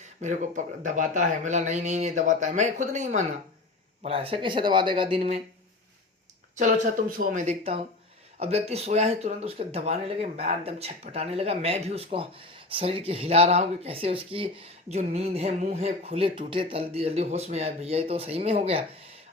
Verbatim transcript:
मेरे को दबाता है। बोला नहीं नहीं नहीं दबाता है, मैं खुद नहीं माना। बोला ऐसे कैसे दबा देगा दिन में, चलो अच्छा तुम सो मैं देखता हूँ। अब व्यक्ति सोया है, तुरंत उसके दबाने लगे, मैं एकदम छटपटाने लगा। मैं भी उसको शरीर के हिला रहा हूँ कि कैसे उसकी जो नींद है, मुंह है खुले टूटे, जल्दी जल्दी होश में आए। भैया ये तो सही में हो गया।